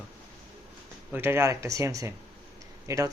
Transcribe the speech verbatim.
ওইটারই আর একটা same same এটা